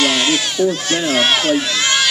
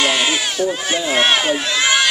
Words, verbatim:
Yeah, this fourth down, play